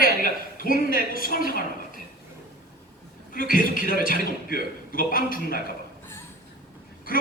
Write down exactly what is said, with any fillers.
아니라 돈 내고 수강생활하는 것 같아. 그리고 계속 기다려. 자리도 못 비워요. 누가 빵 주문 할까봐.